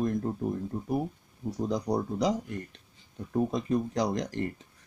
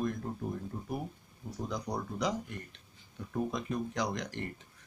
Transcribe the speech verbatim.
Two into two into two to to the four to the eight, तो to का cube क्या हो गया एट।